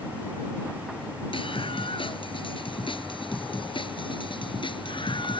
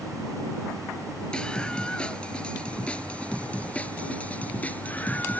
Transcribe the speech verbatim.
(no speech)